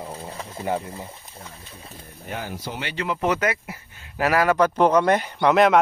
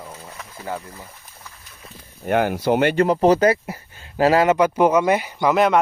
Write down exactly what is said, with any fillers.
Oo nga, sinabi mo. Ayan, so medyo maputik. Nananapat po kami. Mamaya